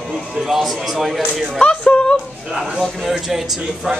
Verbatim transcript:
Awesome. So I got here, right? Awesome. Welcome O J to the front.